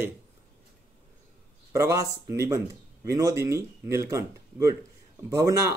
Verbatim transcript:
प्रवास निबंध विनोदिनी नीलकंठ, गुड। भवना